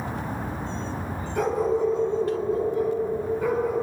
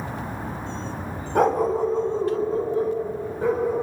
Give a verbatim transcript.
(no speech)